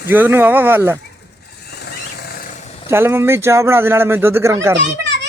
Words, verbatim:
ਜੋਤ ਨੂੰ ਵਾਵਾ ਵੱਲ ਚੱਲ ਮੰਮੀ ਚਾਹ ਬਣਾ ਦੇ, ਨਾਲ ਮੈਂ ਦੁੱਧ ਗਰਮ ਕਰਦੀ।